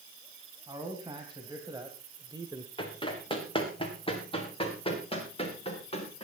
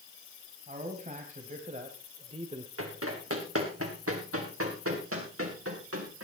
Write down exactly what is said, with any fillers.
Our old tracks are drifted out deep in